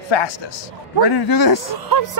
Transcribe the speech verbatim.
fastest. Ready to do this? I'm so